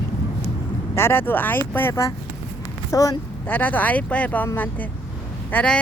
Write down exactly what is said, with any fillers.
나라도 아 이뻐 해봐. 손 나라도 아 이뻐 해봐 엄마한테. 나라야